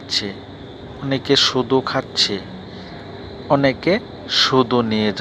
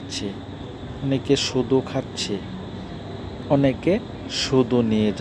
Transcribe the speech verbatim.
খাচ্ছে, অনেকে সুদও খাচ্ছে, অনেকে সুদও নিয়ে